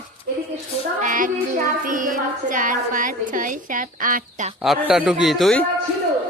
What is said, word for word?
এক দুই তিন চার পাঁচ ছয় সাত আটটা আটটা টুকি তুই